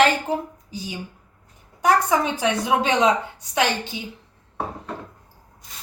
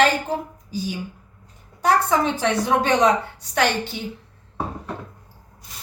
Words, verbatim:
стейком їм. Так само це зробила стейки